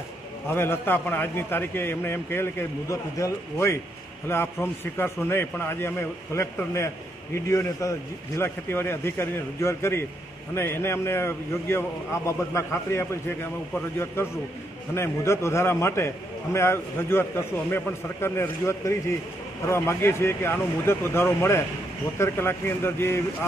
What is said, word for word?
હવે લગતા પણ આજની તારીખે એમને એમ કહેલ કે મુદત લીધેલ હોય એટલે આ ફોર્મ સ્વીકારશું નહીં, પણ આજે અમે કલેક્ટરને, ડીડીઓને, જિલ્લા ખેતીવાડી અધિકારીને રજૂઆત કરી અને એને અમને યોગ્ય આ બાબતમાં ખાતરી આપી છે કે અમે ઉપર રજૂઆત કરશું અને મુદત વધારા માટે અમે આ રજૂઆત કરશું. અમે પણ સરકારને રજૂઆત કરી છે, કરવા માગીએ છીએ કે આનો મુદત વધારો મળે. બોતેર કલાકની અંદર જે